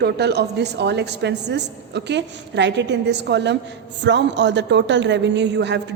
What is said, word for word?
total of this all expenses. Okay, write it in this column. From uh, the total revenue you have to